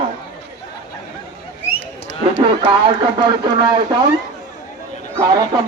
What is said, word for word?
itu kayak kebertunaan itu karena